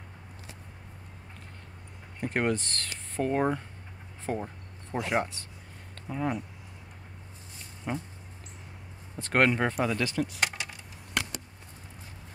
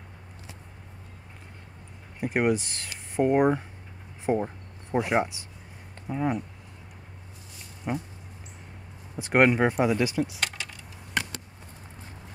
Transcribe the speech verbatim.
I think it was four, four, four shots. All right. Well, let's go ahead and verify the distance.